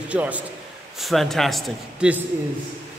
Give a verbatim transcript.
just fantastic. This is